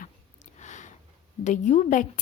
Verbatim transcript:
The eubacteria